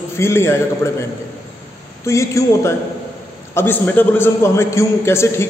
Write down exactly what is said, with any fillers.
Feel नहीं आएगा कपड़े पहन के। तो ये क्यों होता है? अब इस मेटाबॉलिज्म को हमें क्यों, कैसे ठीक